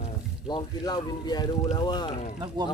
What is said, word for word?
ลองกินเหล้ากินเบียร์ดูแล้วว่า